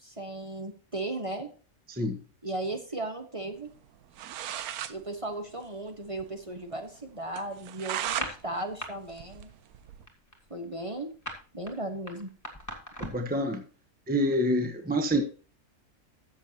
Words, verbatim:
sem ter, né? Sim. E aí esse ano teve, e o pessoal gostou muito, veio pessoas de várias cidades, de outros estados também. Foi bem, bem grande mesmo. Bacana. E, mas assim,